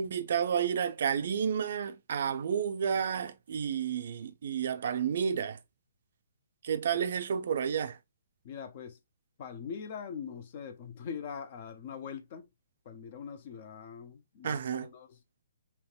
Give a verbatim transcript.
invitado a ir a Calima, a Buga y, y a Palmira. ¿Qué tal es eso por allá? Mira, pues Palmira, no sé, de pronto ir a, a dar una vuelta. Palmira es una ciudad más o Ajá. menos